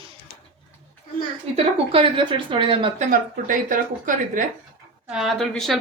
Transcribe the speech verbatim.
ಈ ಥರ ಕುಕ್ಕರ್ ಇದ್ರೆ ಫ್ರೆಂಡ್ಸ್ ನೋಡಿ, ನಾನು ಮತ್ತೆ ಮರ್ತ್ಬಿಟ್ಟೆ. ಈ ಥರ ಕುಕ್ಕರ್ ಇದ್ರೆ ಅದ್ರಲ್ಲಿ ವಿಷಲ್